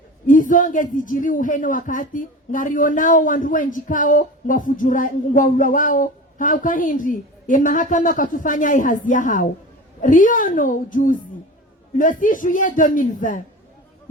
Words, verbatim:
izonge zijiri uhene wakati ngarionao wanduwe njikao ngwafujura ngwaulwa wao haukahindri ye mahakama katufanya ihazia hao riono juzi le six juillet deux mille vingt